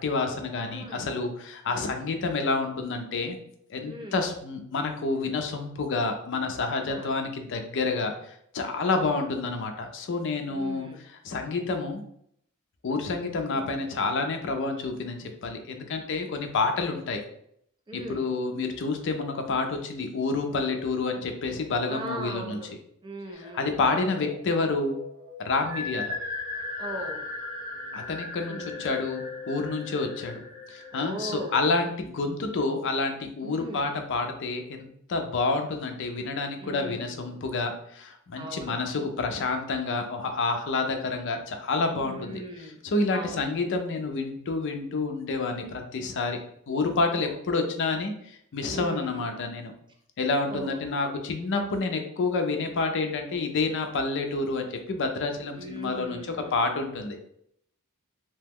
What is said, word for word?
మట్టి వాసన గాని, అసలు ఆ సంగీతం ఎలా ఉంటుందంటే, ఎంత హ్మ్. స్ మనకు వినసొంపుగా, మన సహజత్వానికి దగ్గరగా చాలా బావుంటుందనమాట. సో, నేను హుహు. సంగీతము ఊరు సంగీతం నా పైన చాలానే ప్రభావం చూపిందని చెప్పాలి. ఎందుకంటే కొన్ని పాటలుంటాయి. హ్మ్. ఇప్పుడు మీరు చూస్తే మొన్నొక పాటొచ్చింది 'ఊరు పల్లెటూరు' అని చెప్పేసి ఆ! 'బలగం' మూవీలో అవును. నుంచి. హ్మ్. అది హ్మ్. పాడిన వ్యక్తెవరు? 'రామ్ మిరియాల.' ఓహ్! అతనెక్కడి హ్మ్. నుంచొచ్చాడు? ఊరు నుంచే వచ్చాడు. ఆ! సో, ఓహ్! అలాంటి గొంతుతో అలాంటి ఊరు హ్మ్. పాట పాడితే ఎంత బావుంటుందంటే వినడానికి కూడా హ్మ్. వినసొంపుగా, మంచి అవును. మనసుకు ప్రశాంతంగా, ఒక ఆహ్లాదకరంగా చాలా బావుంటుంది. హ్మ్. సో, ఇలాంటి అవును. సంగీతం నేను వింటూ, వింటూ ఉండేవాడిని ప్రతిసారి. ఊరు ఓహ్! పాటలెప్పుడొచ్చినా అని మిస్ హ్మ్. అవ్వనన్నమాట నేను. ఎలా ఓహ్! ఉంటుందంటే నాకు చిన్నప్పుడు నేనెక్కువగా వినే పాటేంటంటే 'ఇదే నా పల్లెటూరు' అని చెప్పి 'భద్రాచలం' సినిమాలో నుంచి ఒక హుహు. పాటుంటుంది.